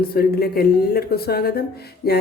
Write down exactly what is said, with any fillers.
സ്വരത്തിലേക്ക് എല്ലാവർക്കും സ്വാഗതം. ഞാൻ